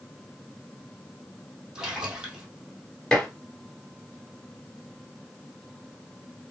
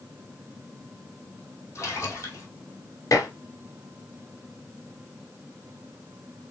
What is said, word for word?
(no speech)